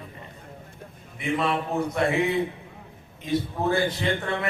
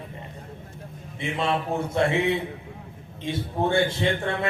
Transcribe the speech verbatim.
दीमापुर सहित इस पूरे क्षेत्र में